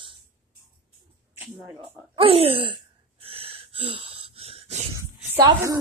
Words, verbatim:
Oh my god. Stop.